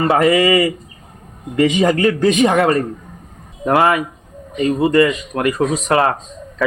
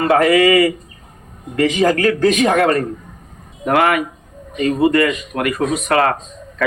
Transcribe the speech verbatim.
ভাই বেশি হাগলে বেশি হাগা বাড়ি জামাই এই উপদেশ তোমার এই শ্বশুর ছাড়া